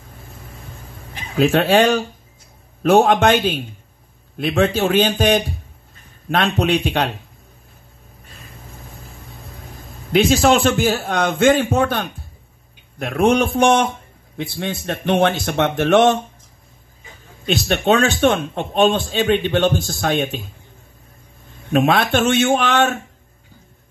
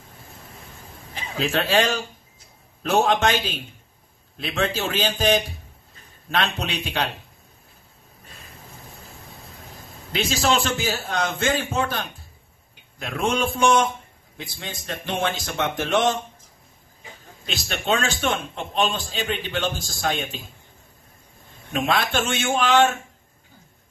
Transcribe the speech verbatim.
Letter L, law-abiding, liberty-oriented, non-political. This is also be, uh, very important. The rule of law, which means that no one is above the law, is the cornerstone of almost every developing society. No matter who you are,